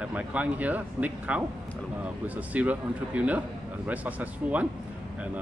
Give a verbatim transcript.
My client here, Nick Kao, uh, who is a serial entrepreneur, a very successful one. And, uh,